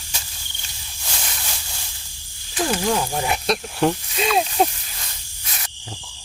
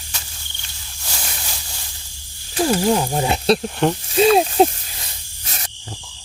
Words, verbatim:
งอกมาได้